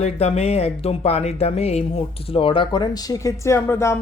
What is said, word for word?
দামে একদম পানির দামে এই মুহূর্তে অর্ডার করেন, সেক্ষেত্রে আমরা দাম